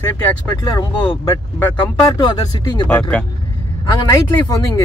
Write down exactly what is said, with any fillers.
Safety ஆஸ்பெக்ட்ல ரொம்ப bed compare to other city இங்க better. அங்க நைட் லைஃப் வந்து இங்க